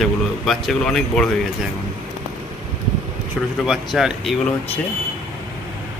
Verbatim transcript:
এগুলো বাচ্চাগুলো অনেক বড় হয়ে গেছে এখন, ছোট ছোট বাচ্চা। আর এগুলো হচ্ছে